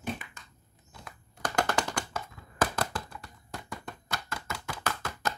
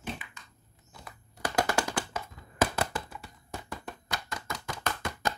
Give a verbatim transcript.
(no speech)